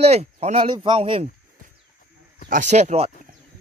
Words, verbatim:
đây, họ nào đi vào hình, à xe rọt.